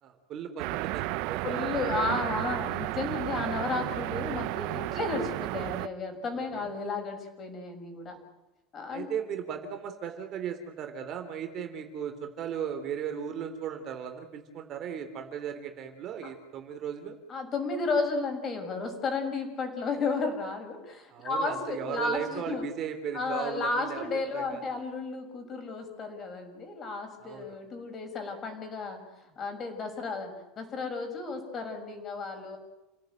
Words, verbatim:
ఆ! ఫుల్ ఫన్నుంటదనుకుంటా అయితే ఆ ఫుల్లు ఆ! నవరాత్రులు. ఆ! నిజంగండి. ఆ నవరాత్రులు మాకు ఇట్లే గడిచిపోతాయండి. అవి అర్థమే గాదు ఎలా గడిచిపోయినాయని గూడా. ఆహ్, అన్ అయితే మీరు బతుకమ్మ స్పెషల్‌గా చేసుకుంటారు కదా! అయితే మీకు చుట్టాలు వేరే వేరే ఊర్ల నుంచి కూడా ఉంటారు. వాళ్ళందరిని పిలుచుకుంటారా? ఈ పండుగ జరిగే టైంలో ఈ తొమ్మిది రోజులు? ఆ! తొమ్మిది రోజులంటే ఎవరొస్తారండి ఇప్పట్లో ఎవరు రారు. అవును. లాస్ట్, అంత ఎవరి లాస్ట్ లైఫ్‌లో వాళ్ళు బిజీ అయిపోయారు. ఆ! జాబులతోని లాస్ట్ డేలో అన్నిట్లాగా. అంటే అల్లుళ్ళు, కూతుర్లు వస్తారు గదండీ! లాస్ట్ అవును. టూ డేస్ అలా పండుగ అంటే దసరా, దసరా రోజు వస్తారండి ఇంగ వాళ్ళు.